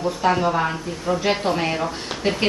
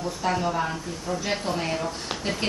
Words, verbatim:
portando avanti il progetto Mero, perché